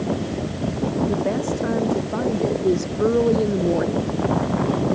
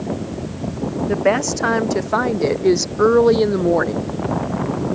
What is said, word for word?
The best time to find it is early in the morning.